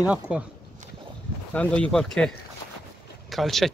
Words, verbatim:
in acqua dandogli qualche calcetto.